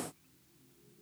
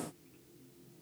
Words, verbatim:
(no speech)